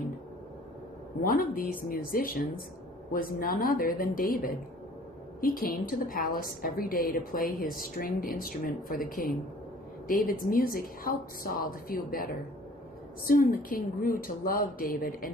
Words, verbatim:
One of these musicians was none other than David. He came to the palace every day to play his stringed instrument for the king. David's music helped Saul to feel better. Soon the king grew to love David and